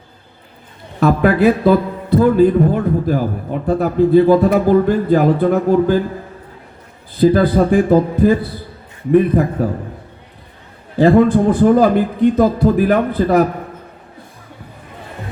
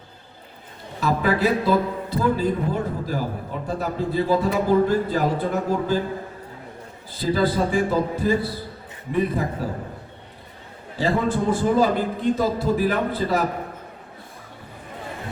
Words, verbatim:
আপনাকে তথ্য নির্ভর হতে হবে, অর্থাৎ আপনি যে কথাটা বলবেন, যে আলোচনা করবেন, সেটার সাথে তথ্যের মিল থাকতে হবে। এখন সমস্যা হলো আমি কি তথ্য দিলাম সেটা